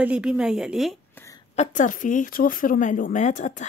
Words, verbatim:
لي بما يلي: الترفيه، توفر معلومات،